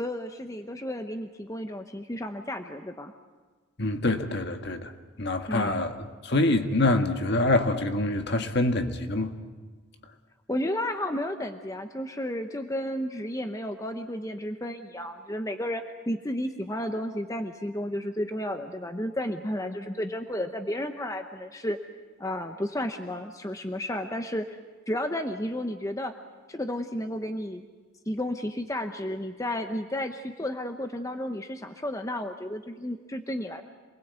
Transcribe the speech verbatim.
所有的事情都是为了给你提供一种情绪上的价值，对吧？嗯，对的，对的，对的。哪嗯。怕，所以，那你觉得爱好这个东西，它是分等级的吗？我觉得爱好没有等级啊，就是就跟职业没有高低贵贱之分一样。我觉得每个人你自己喜欢的东西，在你心中就是最重要的，对吧？就是在你看来就是最珍贵的，在别人看来可能是，呃，不算什么什么什么事儿，但是只要在你心中，你觉得这个东西能够给你提供情绪价值，你在你在去做它的过程当中你是享受的，那我觉得这是这对你来